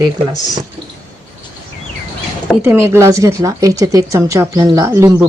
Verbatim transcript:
एक ग्लास. इथे मी एक ग्लास घेतला. याच्यात एक चमचा आपल्याला लिंबू